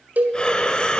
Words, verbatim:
(no speech)